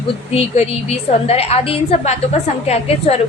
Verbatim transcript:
बुद्धि, गरीबी, सौंदर्य आदि इन सब बातों का संख्या के स्वरूप